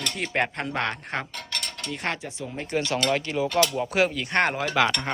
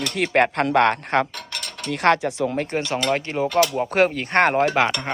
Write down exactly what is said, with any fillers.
อยู่ที่ แปดพัน บาทครับมีค่าจัดส่งไม่เกินสองร้อยกิโลก็บวกเพิ่มอีกห้าร้อยบาทนะครับ